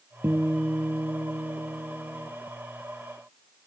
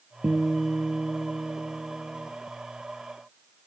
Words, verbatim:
(no speech)